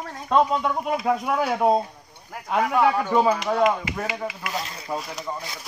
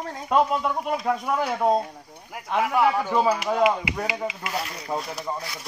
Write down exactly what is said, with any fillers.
Toh motorku tolong gang sunara ya toh. Ane kayak kedo mang, kayak gue nih kayak kedo tak bau kene kok nek kedo.